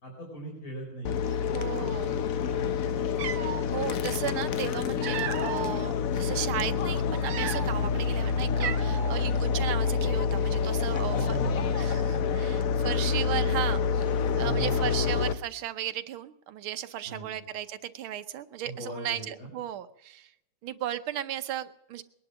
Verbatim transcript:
आता कोणी खेळत नाही. हो, तसं ना तेव्हा म्हणजे ना अ, जसं शाळेत नाही, पण आम्ही असं गावाकडे गेल्यावर ना एक अ, लिंगोच्या नावाचा खेळ होता. म्हणजे तो असं अ, फ फरशीवर हां, अ, म्हणजे फरशावर फरशा वगैरे ठेवून अ, म्हणजे अशा फरशा गोळा हं. करायच्या, ते ठेवायचं. म्हणजे असं बॉल उन्हाळ्याच्या घ्यायचा. हो. आणि बॉल पण आम्ही असा म्हणजे